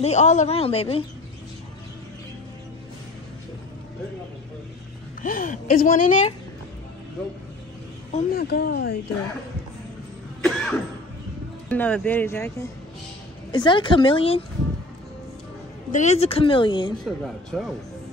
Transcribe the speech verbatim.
They all around, baby. Is one in there? Nope. Oh my god. Another berry jacket. Is that a chameleon? There is a chameleon.